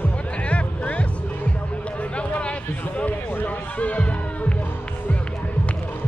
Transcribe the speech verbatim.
What the F, Chris? Not what I have to show for.